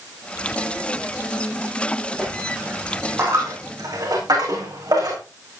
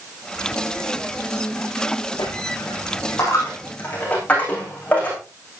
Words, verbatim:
(no speech)